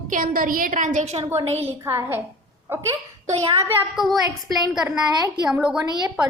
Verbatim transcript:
के अंदर ये ट्रांजेक्शन को नहीं लिखा है। ओके, तो यहाँ पे आपको वो एक्सप्लेन करना है कि हम लोगों ने ये